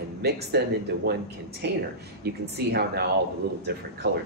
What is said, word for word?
and mix them into one container, you can see how now all the little different colored